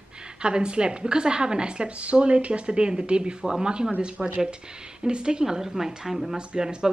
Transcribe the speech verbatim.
haven't slept, because I haven't. I slept so late yesterday and the day before. I'm working on this project and it's taking a lot of my time, I must be honest. But